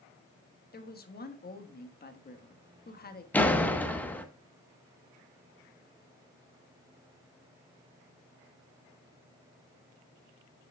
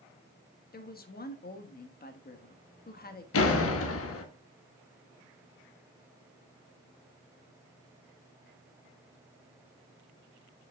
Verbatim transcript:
There was one old maid by the river who had a